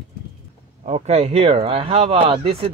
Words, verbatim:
Okay, here I have a, this is